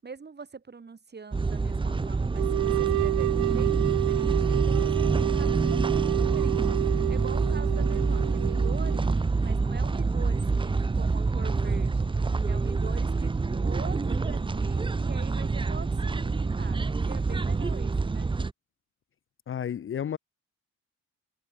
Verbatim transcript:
Mesmo você pronunciando da mesma forma, mas se você escrever de um jeito diferente, é igual o caso da minha irmã, tem Midori, mas não é o Midori escrito com autor verde, é o Midori escrito com outro verdinho, e aí vai ter outro significado, e é bem legal isso, né? Ai, é uma